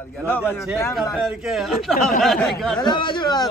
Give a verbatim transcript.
चलो बच्चे हम करके चलो बाजू